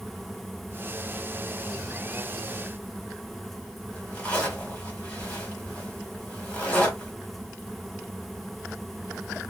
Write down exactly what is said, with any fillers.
(no speech)